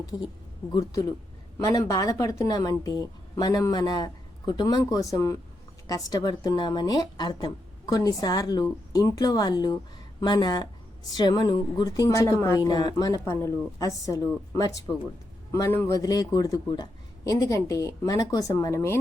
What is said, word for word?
గుర్తులు. మనం బాధపడుతున్నామంటే మనం మన కుటుంబం కోసం కష్టపడుతున్నామనే అర్థం. కొన్నిసార్లు ఇంట్లో వాళ్ళు మన శ్రమను గుర్తించకపోయినా మన పనులు అస్సలు మర్చిపోకూడదు, మనం వదిలేయకూడదు కూడా. ఎందుకంటే మన కోసం మనమే